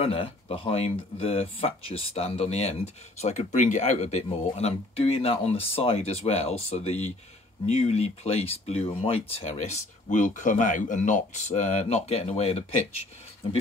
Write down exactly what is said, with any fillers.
runner behind the Thatcher's stand on the end so I could bring it out a bit more, and I'm doing that on the side as well, so the newly placed blue and white terrace will come out and not uh, not get in the way of the pitch. And